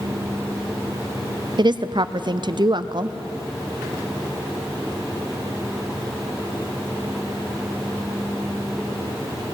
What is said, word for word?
It is the proper thing to do, Uncle.